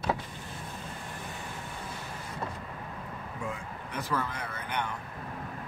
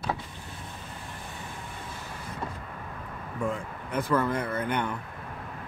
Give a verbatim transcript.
But that's where I'm at right now.